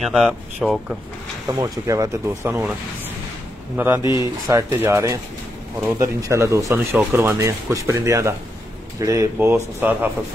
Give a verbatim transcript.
ਦਾ शौक खत्म हो चुका वा, तो दोस्तों हूँ नरां दी साइड ते जा रहे हैं और उधर इंशाल्लाह दोस्तों शौक करवाने कुछ परिंदियां दा जिहड़े बहुत उस्ताद हाफिज